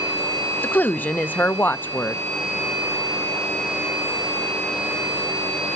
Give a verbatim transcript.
Seclusion is her watchword.